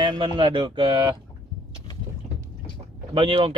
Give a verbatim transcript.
Anh Minh là được uh, bao nhiêu con